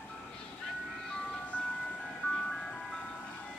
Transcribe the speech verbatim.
(no speech)